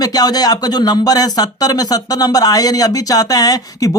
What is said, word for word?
पे क्या हो जाए, आपका जो नंबर है सत्तर में सत्तर नंबर आए, यानी अभी चाहते हैं कि